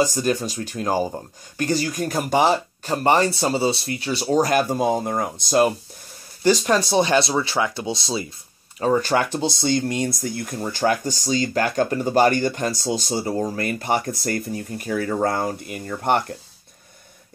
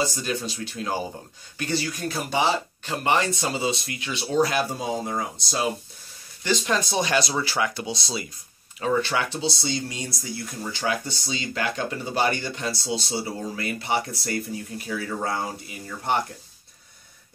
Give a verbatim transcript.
What's the difference between all of them? Because you can combine, combine some of those features or have them all on their own. So this pencil has a retractable sleeve. A retractable sleeve means that you can retract the sleeve back up into the body of the pencil so that it will remain pocket safe and you can carry it around in your pocket.